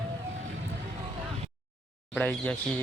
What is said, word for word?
આપણે આવી ગયા છીએ